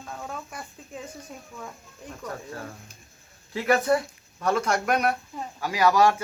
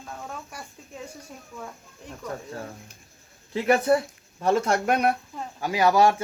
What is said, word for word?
না, ওরাও কাজ থেকে এসে শিখবা এই করে। ঠিক আছে, ভালো থাকবেন না, আমি আবার